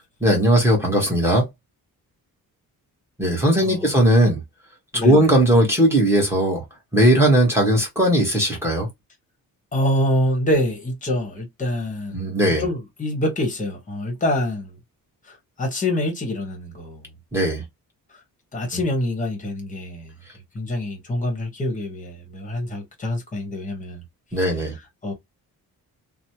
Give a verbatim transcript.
네 안녕하세요. 반갑습니다. 네 어 선생님께서는 네. 좋은 감정을 키우기 위해서 매일 하는 작은 습관이 있으실까요? 어 네 있죠. 일단 음 네. 좀 이 몇 개 있어요. 어 일단 아침에 일찍 일어나는 거. 네. 일단 음. 아침형 인간이 되는 게 그 굉장히 좋은 감정을 키우기 위해 매일 하는 작 작은 습관인데 왜냐면 네네. 어